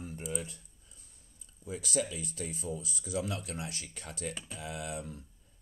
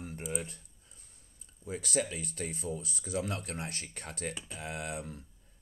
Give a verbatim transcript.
hundred. We accept these defaults because I'm not going to actually cut it. Um,